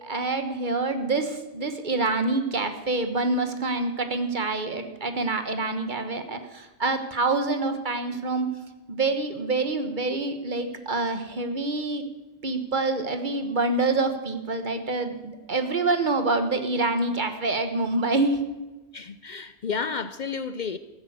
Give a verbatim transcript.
And here, this this Irani cafe, bun muska and cutting chai at, at an Irani cafe, a, a thousand of times from very very very like uh, heavy people, heavy bundles of people that uh, everyone know about the Irani cafe at Mumbai. Yeah, absolutely.